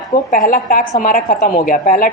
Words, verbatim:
को पहला टैक्स हमारा ख़त्म हो गया। पहला